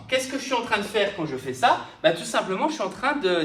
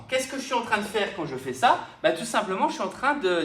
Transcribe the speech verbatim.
Qu'est-ce que je suis en train de faire quand je fais ça? Bah, tout simplement, je suis en train de